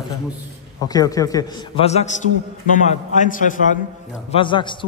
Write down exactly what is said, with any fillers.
Ich muss okay, okay, okay. Was sagst du, nochmal, ein, zwei Fragen. Ja. Was sagst du?